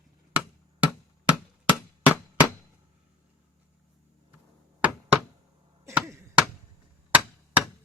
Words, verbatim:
(no speech)